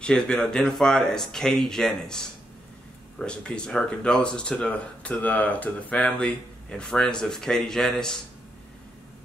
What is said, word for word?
She has been identified as Katie Janice. Rest in peace to her. Condolences to the to the to the family and friends of Katie Janice.